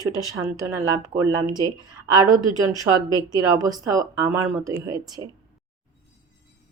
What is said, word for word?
কিছুটা সান্ত্বনা লাভ করলাম যে আরও দুজন সৎ ব্যক্তির অবস্থাও আমার মতোই হয়েছে।